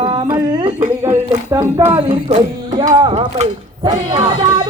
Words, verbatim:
கிளிகள் நித்தம் காதில் கொய்யாமல்